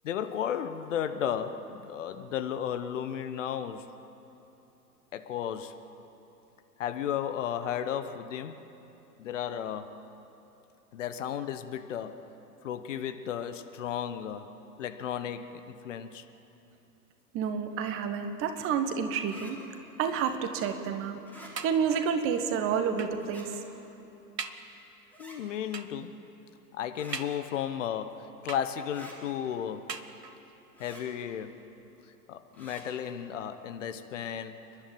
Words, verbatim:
They were called the, the, uh, the lu- uh, luminous echoes. Have you uh, heard of them? There are uh, their sound is bit uh, floky with uh, strong uh, electronic influence. No, I haven't. That sounds intriguing. I'll have to check them out. Your musical tastes are all over the place. Mm, mean too. I can go from uh, classical to uh, heavy uh, metal in uh, in the span.